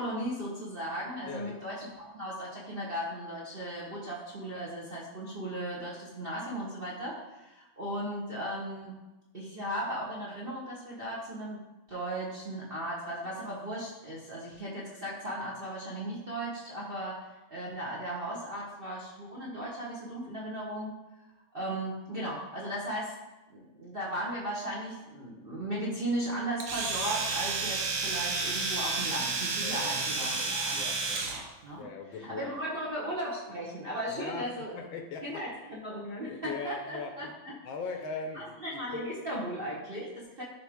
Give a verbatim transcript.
Kolonie sozusagen, also Ja. mit deutschem Krankenhaus, deutscher Kindergarten, deutsche Botschaftsschule, also das heißt Grundschule, deutsches Gymnasium und so weiter. Und ähm, ich habe auch in Erinnerung, dass wir da zu einem deutschen Arzt, was, was aber wurscht ist. Also ich hätte jetzt gesagt, Zahnarzt war wahrscheinlich nicht deutsch, aber äh, der, der Hausarzt war schon in Deutsch, habe ich so dumpf in Erinnerung. Ähm, genau, also das heißt, da waren wir wahrscheinlich medizinisch anders versorgt als jetzt vielleicht irgendwo auf dem Land. Mit Sicherheit sogar. Ja, ja, ja, aber wir wollten noch über Urlaub sprechen, aber schön, ja, dass du ja. Kindheitserinnerungen. Ja, ja. Aber, ähm, hast du denn mal in Istanbul eigentlich? Das